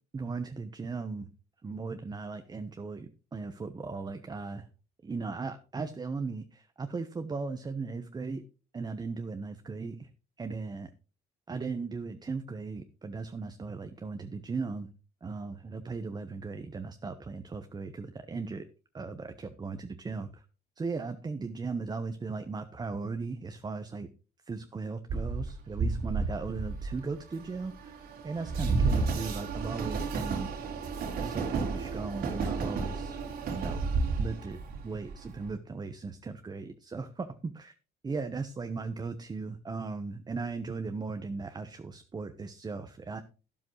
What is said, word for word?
going to the gym more than I like enjoy playing football. Like I, you know, I actually only I played football in seventh and eighth grade, and I didn't do it in ninth grade, and then I didn't do it tenth grade. But that's when I started like going to the gym. Um, and I played eleventh grade, then I stopped playing twelfth grade because I got injured. Uh, but I kept going to the gym. So yeah, I think the gym has always been like my priority as far as like physical health goes. At least when I got old enough to go to the gym, and that's kind of carried through. Like I've always been really strong, and I've always, you know, lifted weights. I've been lifting weights since tenth grade. So yeah, that's like my go-to. Um, and I enjoyed it more than the actual sport itself. I,